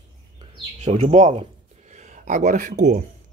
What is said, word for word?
Show de bola. Agora ficou